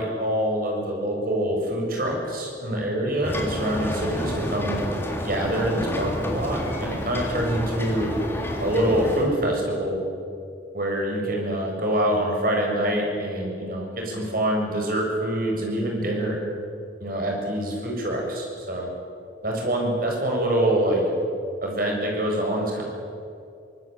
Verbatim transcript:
all of the local food trucks in the area and surrounding cities to come gather and talk a lot. And it kind of turns into a little food festival where you can uh, go out on a Friday night and you know get some fun dessert foods and even dinner, you know, at these food trucks. So that's one that's one little like event that goes on. It's kind of